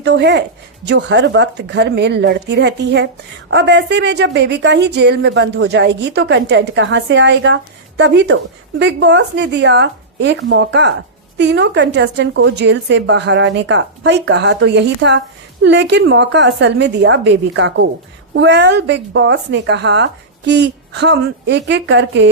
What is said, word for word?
तो है जो हर वक्त घर में लड़ती रहती है। अब ऐसे में जब बेबिका ही जेल में बंद हो जाएगी तो कंटेंट कहां से आएगा। तभी तो बिग बॉस ने दिया एक मौका तीनों कंटेस्टेंट को जेल से बाहर आने का। भाई कहा तो यही था, लेकिन मौका असल में दिया बेबिका को। वेल बिग बॉस ने कहा कि हम एक एक करके